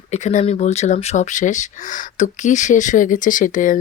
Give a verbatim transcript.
এখানে আমি বলছিলাম সব শেষ, তো কি শেষ হয়ে গেছে সেটাই